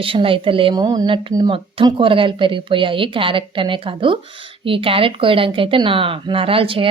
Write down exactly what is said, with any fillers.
పొజిషన్లో అయితే లేము. ఉన్నట్టుండి మొత్తం కూరగాయలు పెరిగిపోయాయి. క్యారెట్ అనే కాదు, ఈ క్యారెట్ కోయడానికి అయితే నా నరాలు చేయ